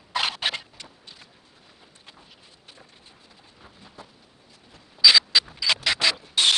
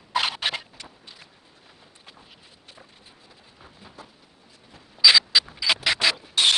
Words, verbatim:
(no speech)